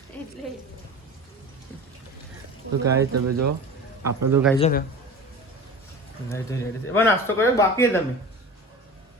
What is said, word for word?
એટલે તો ગાય તમે જો આપણે તો ગાય છે ને ગાય તો રેડી છે. એમાં નાસ્તો કર્યો બાકી તમે